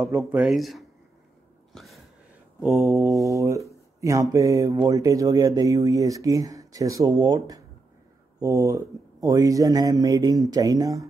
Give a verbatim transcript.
आप लोग प्राइस और यहाँ पे वोल्टेज वगैरह दी हुई है इसकी छह सौ वोल्ट और ओरिजिन है मेड इन चाइना।